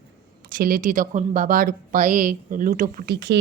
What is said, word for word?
ছেলেটি তখন বাবার পায়ে লুটোপুটি খেয়ে